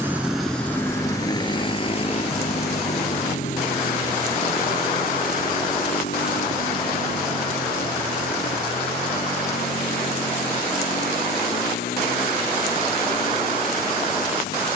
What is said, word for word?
(no speech)